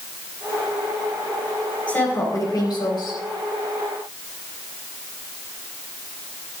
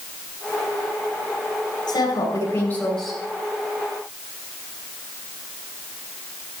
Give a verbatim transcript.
Serve hot with cream sauce.